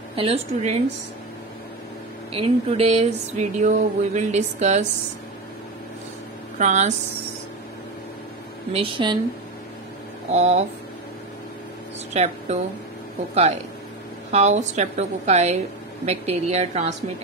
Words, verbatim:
Hello students, in today's video we will discuss transmission of streptococci, how streptococci bacteria transmit